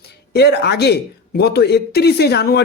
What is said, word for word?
এর আগে গত একত্রিশে জানুয়ারি